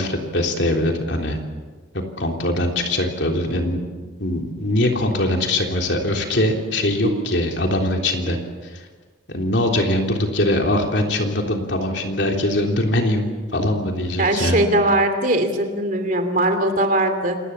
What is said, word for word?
nefret besleyebilir. Hani yok kontrolden çıkacak da öbür- yani niye kontrolden çıkacak mesela öfke şey yok ki adamın içinde. Yani ne olacak yani durduk yere ah ben çıldırdım tamam şimdi herkesi öldürmeliyim falan mı Yani diyecek yani. şey de vardı ya, izledin mi bilmiyorum, Marvel'da vardı.